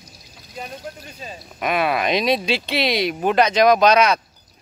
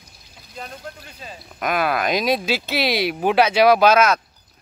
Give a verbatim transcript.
Jangan lupa tulisnya. Ah, ini Diki, budak Jawa Barat.